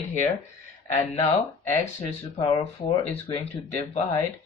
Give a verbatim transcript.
here, and now x raised to the power of four is going to divide